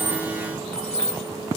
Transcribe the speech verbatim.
(no speech)